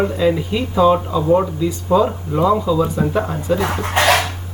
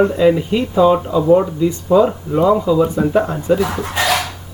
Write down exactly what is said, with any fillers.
and he thought about this for long hours ಅಂತ answer ಇತ್ತು.